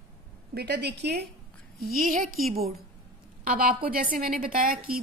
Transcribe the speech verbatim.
बेटा देखिए ये है कीबोर्ड। अब आपको जैसे मैंने बताया की